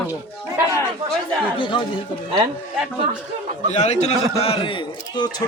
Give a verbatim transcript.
কি খাওয়া দিয়েছে